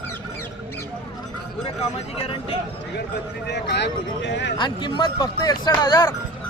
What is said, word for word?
पुरे कामाची गॅरंटी, आणि किंमत फक्त एकसठ हजार.